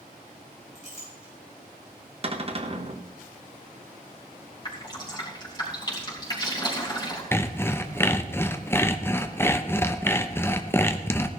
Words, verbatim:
(no speech)